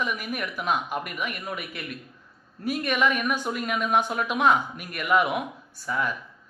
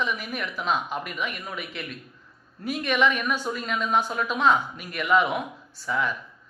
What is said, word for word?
நின்று எடுத்தனா அப்படின்றதான் என்னுடைய கேள்வி. நீங்கள் எல்லாரும் என்ன சொல்லிங்கன்னு நான் சொல்லட்டுமா? நீங்கள் எல்லாரும் சார்